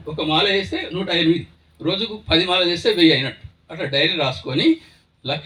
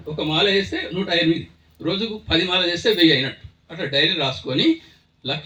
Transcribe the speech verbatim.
ఒక మాల వేస్తే నూట ఎనిమిది, రోజుకు పది మాల చేస్తే వెయ్యి అయినట్టు. అట్లా డైరీ రాసుకొని లక్ష